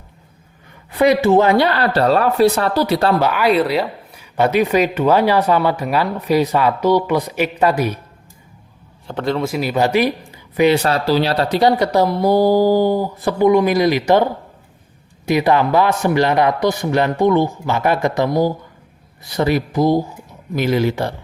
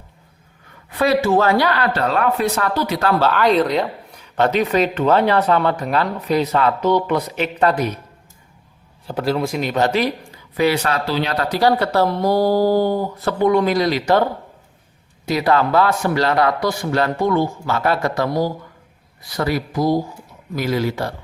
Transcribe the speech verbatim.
V dua nya adalah V satu ditambah air ya. Berarti V dua nya sama dengan V satu plus X tadi. Seperti rumus ini. Berarti V satu nya tadi kan ketemu sepuluh mililiter ditambah sembilan ratus sembilan puluh, maka ketemu seribu mililiter.